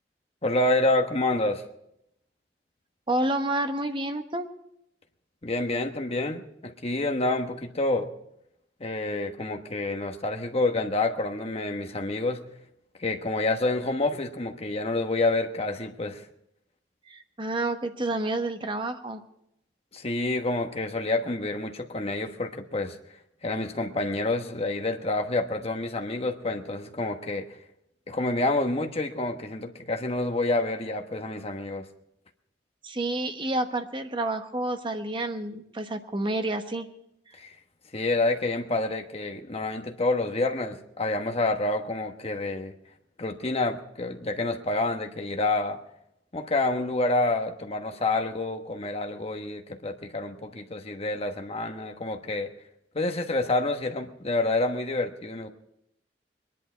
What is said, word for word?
Hola, Era, ¿cómo andas? Hola Omar, muy bien, ¿y tú? Bien, bien, también. Aquí andaba un poquito eh, como que nostálgico porque andaba acordándome de mis amigos que como ya estoy en home office, como que ya no los voy a ver casi, pues Ah, ok, tus amigos del trabajo. sí, como que solía convivir mucho con ellos porque pues eran mis compañeros de ahí del trabajo y aparte son mis amigos, pues entonces como que convivíamos mucho y como que siento que casi no los voy a ver ya pues a mis amigos. Sí, y aparte del trabajo salían pues a comer y así. Sí, era de que bien padre que normalmente todos los viernes habíamos agarrado como que de rutina, que- ya que nos pagaban de que ir a como que a un lugar a tomarnos algo, comer algo y que platicar un poquito así de la semana, como que pues desestresarnos y era- de verdad era muy divertido.